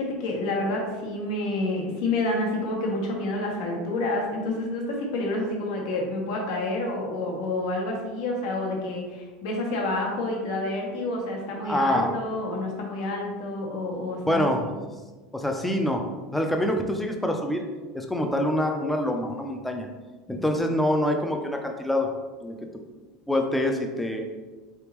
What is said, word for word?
Fíjate que la verdad sí me sí me dan así como que mucho miedo las alturas, entonces no está así peligroso, así como de que me pueda caer o o o algo así, o sea, o de que ves hacia abajo y te da vértigo, o sea, ¿está muy Ah, alto o no está muy alto o o está bueno, así? o sea, sí, no. O sea, el camino que tú sigues para subir es como tal una, una loma, una montaña. Entonces no, no hay como que un acantilado en el que tú voltees y te,